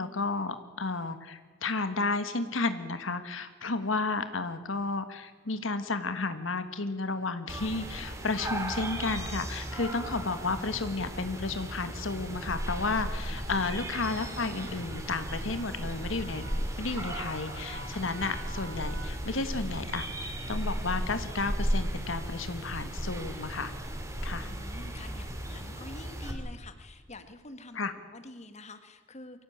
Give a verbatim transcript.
แล้วก็ เอ่อ ทานได้เช่น กัน นะคะ เพราะว่า เอ่อ ก็มีการสั่งอาหารมากินระหว่าง ที่ ประชุมเช่นกันค่ะ คือต้องขอบอกว่าประชุมเนี่ยเป็นประชุมผ่าน Zoom อะค่ะ เพราะว่า เอ่อ ลูกค้าและฝ่ายอื่น ๆ อยู่ต่างประเทศหมดเลย ไม่ได้อยู่ใน ไม่ได้อยู่ในไทย ฉะนั้นน่ะ ส่วนใหญ่ ไม่ใช่ส่วนใหญ่อะ ต้องบอกว่า เก้าสิบเก้าเปอร์เซ็นต์ เป็นการประชุมผ่าน Zoom อะค่ะ ค่ะ อืม ถ้าอย่างงั้นก็ยิ่งดีเลยค่ะ อย่างที่คุณทำคอ่ยู่ะ ก็ดีนะคะ คือ